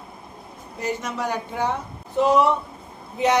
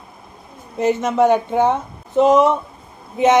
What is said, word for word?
Page number अठारह. So we are